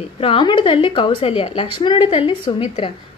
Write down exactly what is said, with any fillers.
రాముడి తల్లి కౌసల్య, లక్ష్మణుడి తల్లి సుమిత్ర,